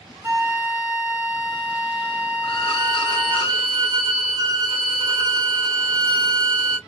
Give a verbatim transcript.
(no speech)